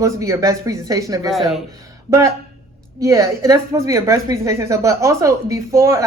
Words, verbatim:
supposed to be your best presentation of yourself. Right. But yeah, that's supposed to be your best presentation of yourself. But also before, like,